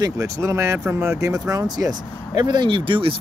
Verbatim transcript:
Dinklage, little man from uh, Game of Thrones. Yes, everything you do is